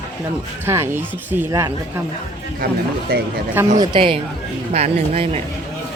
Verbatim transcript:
น้ำข้างอีกสิบสี่ล้านก็ทำทำมือแต่งทำมือแต่งบาทหนึ่งให้แม่